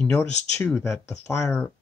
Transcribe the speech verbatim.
He noticed too that the fire